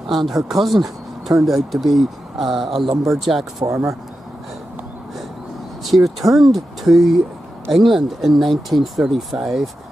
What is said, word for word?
and her cousin turned out to be uh, a lumberjack farmer. She returned to England in nineteen thirty-five